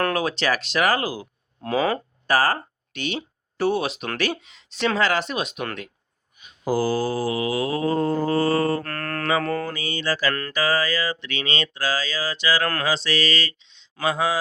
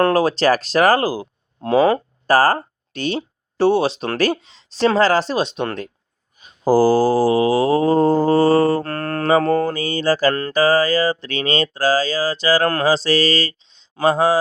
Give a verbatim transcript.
లో వచ్చే అక్షరాలు మో, టా, టీ, టు వస్తుంది. సింహరాశి వస్తుంది. ఓం నమో నీలకంఠాయ త్రినేత్రాయ చ రంహసే మహా